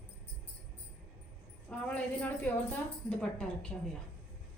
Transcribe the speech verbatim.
ਆਹ ਵਾਲਾ ਇਹਦੇ ਨਾਲ ਪਿਓਰ ਦਾ ਦੁਪੱਟਾ ਰੱਖਿਆ ਹੋਇਆ।